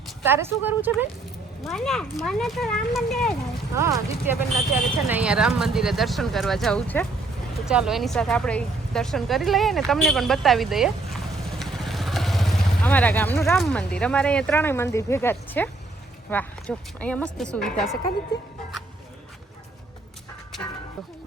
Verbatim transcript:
તારે શું કરવું છે બેન? મને મને તો રામ મંદિરે જવું. હા, દિત્યાબેન અત્યારે છે ને અહીંયા રામ મંદિરે દર્શન કરવા જવું છે. તો ચાલો એની સાથે આપણે દર્શન કરી લઈએ ને તમને પણ બતાવી દઈએ અમારા ગામનું રામ મંદિર. અમારે અહીંયા ત્રણેય મંદિર ભેગા જ છે. વાહ, જો અહીંયા મસ્ત સુવિધા છે. કા દિત્યા?